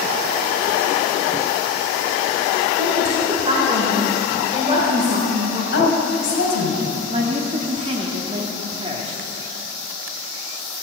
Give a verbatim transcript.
Oh, certainly. My beautiful companion will later perish.